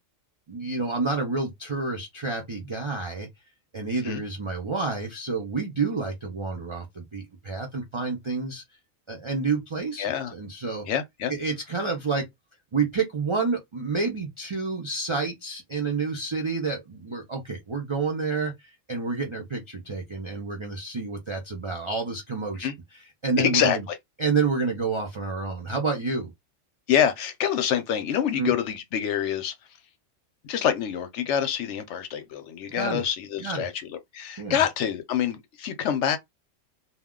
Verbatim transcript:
You know, I'm not a real tourist trappy guy, and neither Mhm. is my wife, so we do like to wander off the beaten path and find things, uh, and new places, Yeah. and so Yeah, yeah. it it's kind of like we pick one, maybe two sites in a new city that we're, "Okay, we're going there, and we're getting our picture taken, and we're gonna see what that's about, all this Mhm. commotion, and then we're gonna Exactly. and then we're gonna go off on our own." How about you? Yeah, kinda the same thing. You know, when you go Mm. to these big areas, just like New York, you gotta see the Empire State Building, you Got gotta it, see the got it. Statue of Lib Yeah. got to. I mean, if you come back